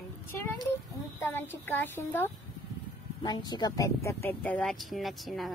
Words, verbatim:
చూడండి ఎంత మంచిగా కాసిందో, మంచిగా పెద్ద పెద్దగా చిన్న చిన్నగా